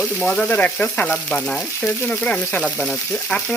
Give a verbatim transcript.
মজাদার একটা সালাদ বানায়, সেই জন্য করে আমি সালাদ বানাচ্ছি। আপনারা